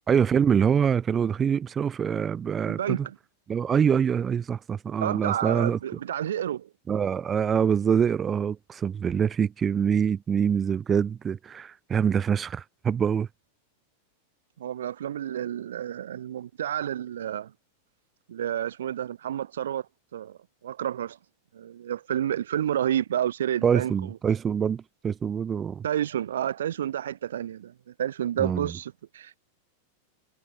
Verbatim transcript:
ايوه فيلم اللي هو كانوا داخلين بيسرقوا في آه، ب- آه، بتاع ده. بنك. اللي هو ايوه ايوه ايوه صح صح, صح. اه اه لا اصل بتاع أنا- بتاع الهيرو. اه اه, آه بالظبط اه اقسم بالله في كمية ميمز بجد جامدة فشخ بحبه قوي. هو من الافلام ال- ال- الممتعه لل ل- اسمه ايه ده، لمحمد ثروت آه، واكرم حسني. يعني الفيلم الفيلم رهيب بقى، وسرقه بنك تايسون و- تايسون برضه تايسون برضه. تايسون. اه تايسون ده حته تانية، ده تايسون ده مم. بص،